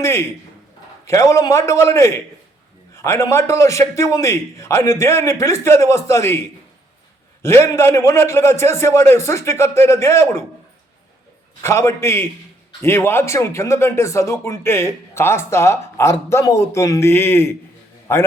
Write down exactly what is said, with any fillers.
కేవలం మాట వల్లనే. ఆయన మాటలో శక్తి ఉంది. ఆయన దేన్ని పిలిస్తే అది వస్తుంది. లేని దాన్ని ఉన్నట్లుగా చేసేవాడే సృష్టికర్త అయిన దేవుడు. కాబట్టి ఈ వాక్యం కింద కంటే చదువుకుంటే కాస్త అర్థమవుతుంది.